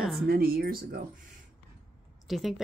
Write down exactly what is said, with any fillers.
That's many years ago. Do you think